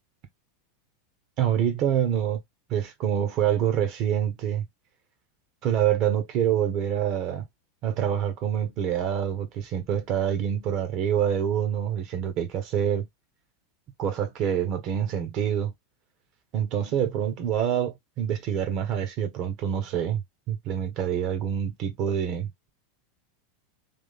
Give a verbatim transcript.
Ahorita no, pues como fue algo reciente, pues la verdad no quiero volver a, a trabajar como empleado porque siempre está alguien por arriba de uno diciendo que hay que hacer cosas que no tienen sentido. Entonces de pronto voy a investigar más a ver si de pronto, no sé, implementaría algún tipo de,